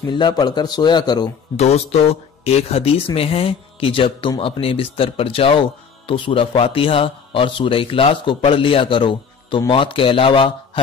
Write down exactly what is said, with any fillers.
बिस्मिल्लाह पढ़कर सोया करो। दोस्तों, एक हदीस में है कि जब तुम अपने बिस्तर पर जाओ तो सूरह फातिहा और सूरह इखलास को पढ़ लिया करो, तो मौत के अलावा